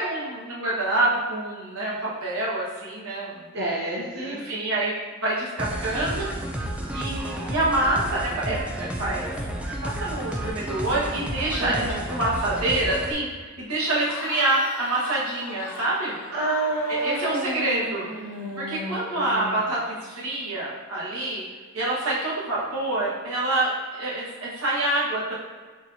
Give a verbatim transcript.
num num guardanapo com, né, um papel, assim, né, e Certo. enfim, aí vai descascando, e e a massa, né, vai eh, vai passa no espremedor e deixa numa assadeira, assim, e deixa ela esfriar, amassadinha, sabe. E esse é o Ah. segredo, porque quando a batata esfria ali, e ela sai todo vapor, ela, eh eh, sai água tam